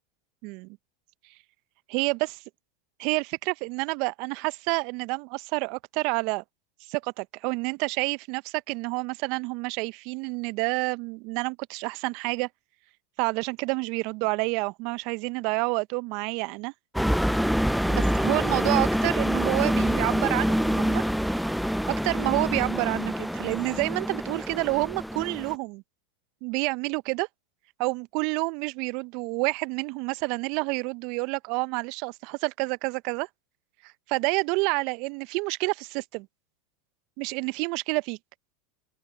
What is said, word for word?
إمم. هي بس هي الفكرة في إن أنا ب أنا حاسة إن ده مأثّر أكتر على ثقتك، أو إن أنت شايف نَفْسك إن هو مثلًا هُم شايفين إن ده إن أنا ما كنتش أحسن حاجة، فعلشان كده مش بيردّوا عليَّ، أو هُم مش عايزين يضيّعوا وقتهم معايا أنا. بس هو الموضوع أكتر هو بيعبّر عنهم هُم أكتر ما هو بيعبّر عنك أنت، لإن زي ما أنت بتقول كده لو هُم كلّهم بيعملوا كده، أو كلّهم مش بيردّوا وواحد منهم مثلًا اللي هيرُد ويقول لك آه معلش أصل حصل كذا، كذا، كذا، فده يدُل على إن في مشكلة في السيستم، مش إن في مشكلة فيك.